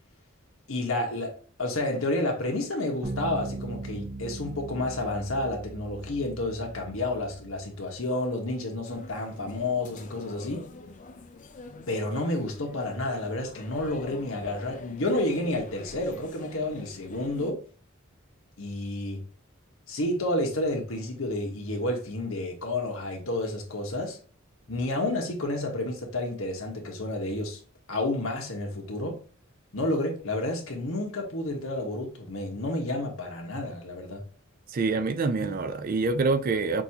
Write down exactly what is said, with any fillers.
Y la, la, o sea, en teoría la premisa me gustaba, así como que es un poco más avanzada la tecnología, entonces ha cambiado la, la situación, los ninjas no son tan famosos y cosas así, pero no me gustó para nada, la verdad es que no logré ni agarrar, yo no llegué ni al tercero, creo que me he quedado en el segundo, y sí, toda la historia del principio de y llegó el fin de Konoha y todas esas cosas, ni aún así con esa premisa tan interesante que suena de ellos aún más en el futuro, no logré. La verdad es que nunca pude entrar a Boruto, me, no me llama para nada, la verdad. Sí, a mí también, la verdad. Y yo creo que a-